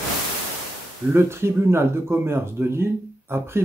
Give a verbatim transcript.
Le tribunal de commerce de Lille a pris